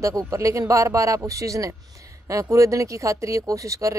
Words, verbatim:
तक ऊपर, लेकिन बार बार आप उस चीज़ ने कुरेदने की खातिर ये कोशिश कर रहे